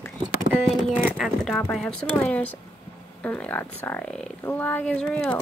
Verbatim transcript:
And then here at the top I have some liners. Oh my god, sorry. The lag is real.